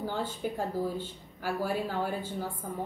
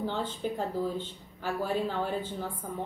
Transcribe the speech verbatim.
nós, pecadores, agora e na hora de nossa morte.